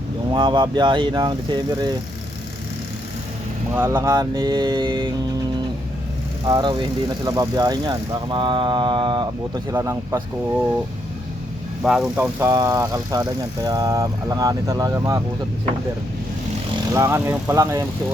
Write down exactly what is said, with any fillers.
yung mga babiyahe ng December eh, mga alanganing araw eh, hindi na sila babiyahe niyan. Baka maabutan sila ng Pasko, bagong taon sa kalsada niyan. Kaya alanganin talaga mga kusat December. Kailangan ngayon pa lang eh